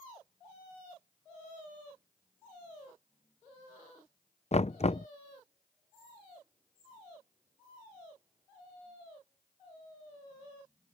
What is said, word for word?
(no speech)